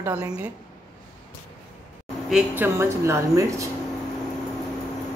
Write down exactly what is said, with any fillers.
डालेंगे एक चम्मच लाल मिर्च,